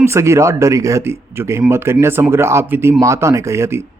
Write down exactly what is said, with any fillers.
સગીરા ડરી ગઈ હતી. જોકે હિંમત કરીને સમગ્ર આપવીતી માતાને કહી હતી.